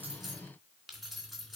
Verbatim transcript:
(no speech)